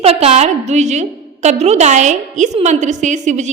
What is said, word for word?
प्रकार द्विज कद्रुदाय इस मंत्र से शिवजी